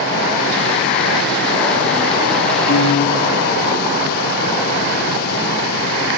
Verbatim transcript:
(no speech)